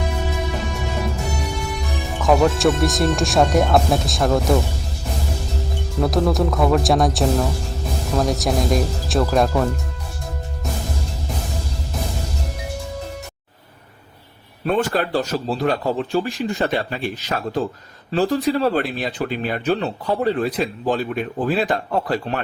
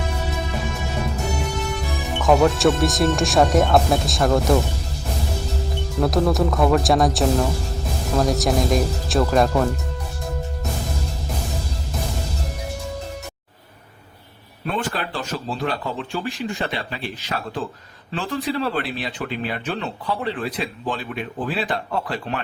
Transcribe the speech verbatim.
খবর চব্বিশ ইন্টুর সাথে আপনাকে স্বাগত। নতুন নতুন খবর জানার জন্য আমাদের চ্যানেলে চোখ রাখুন। নমস্কার দর্শক বন্ধুরা, খবর চব্বিশ ইন্টুর সাথে আপনাকে স্বাগত। নতুন সিনেমা বড়ি মিয়া ছোটি মিয়ার জন্য খবরে রয়েছেন বলিউডের অভিনেতা অক্ষয় কুমার।